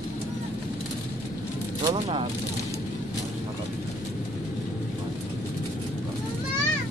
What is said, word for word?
চলো না